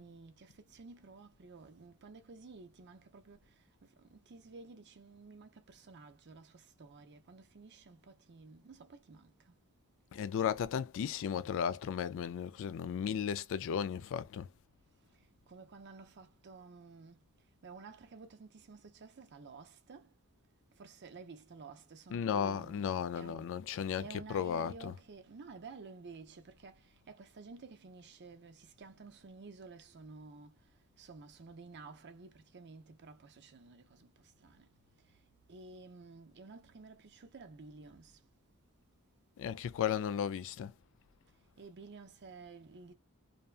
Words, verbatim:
ti affezioni proprio, quando è così ti manca proprio, ti svegli e dici mi manca il personaggio, la sua storia, e quando finisce un po' ti, non so, poi ti manca. È durata tantissimo, tra l'altro, Mad Men, cos'erano? Mille stagioni, infatti. Come quando hanno fatto, mm, beh, un'altra che ha avuto tantissimo successo è stata Lost, forse l'hai vista Lost? Sono No, quei, no, no, è no, un, non ci ho è neanche un aereo provato. che, no, è bello invece, perché è questa gente che finisce, si schiantano su un'isola e sono, insomma, sono dei naufraghi praticamente, però poi succedono delle cose un po' strane. E, mm, e un'altra che mi era piaciuta era Billions. E anche quella non l'ho vista. E Billions è il